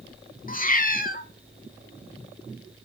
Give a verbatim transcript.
(no speech)